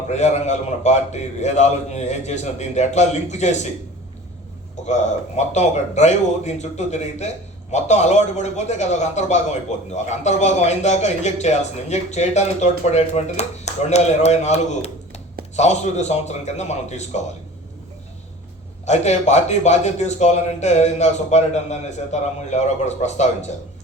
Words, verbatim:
ప్రజారంగాలు మన పార్టీ ఏది ఆలోచన ఏం చేసినా దీంతో ఎట్లా లింక్ చేసి ఒక మొత్తం ఒక డ్రైవ్ దీని చుట్టూ తిరిగితే మొత్తం అలవాటు పడిపోతే కదా ఒక అంతర్భాగం అయిపోతుంది. ఒక అంతర్భాగం అయిన ఇంజెక్ట్ చేయాల్సింది. ఇంజెక్ట్ చేయడానికి తోడ్పడేటువంటిది రెండు వేల ఇరవై నాలుగు సాంస్కృతిక సంవత్సరం కింద మనం తీసుకోవాలి. అయితే పార్టీ బాధ్యత తీసుకోవాలని అంటే ఇందాక సుబ్బారెడ్డి అన్న సీతారాములు ఎవరో కూడా ప్రస్తావించారు.